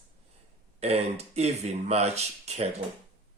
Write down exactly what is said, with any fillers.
and even much cattle.